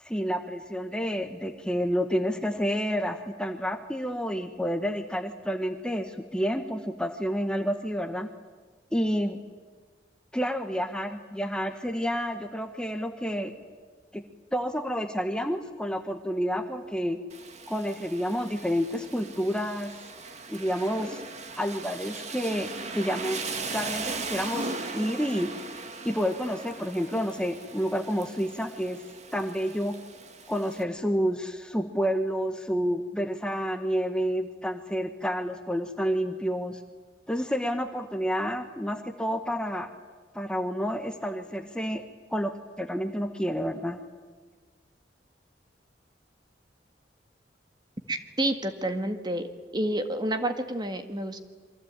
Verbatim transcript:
sin la presión de, de que lo tienes que hacer así tan rápido y poder dedicar realmente su tiempo, su pasión en algo así, ¿verdad? Y claro, viajar, viajar sería, yo creo que es lo que, que todos aprovecharíamos con la oportunidad, porque conoceríamos diferentes culturas, iríamos a lugares que, que ya realmente quisiéramos ir y, y poder conocer, por ejemplo, no sé, un lugar como Suiza, que es tan bello, conocer sus, su pueblo, su, ver esa nieve tan cerca, los pueblos tan limpios. Entonces sería una oportunidad más que todo para, para uno establecerse con lo que realmente uno quiere, ¿verdad? Sí, totalmente. Y una parte que me, me gustó